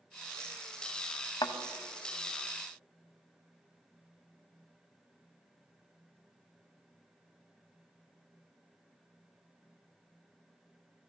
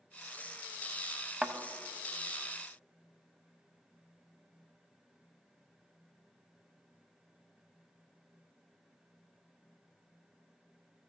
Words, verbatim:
(no speech)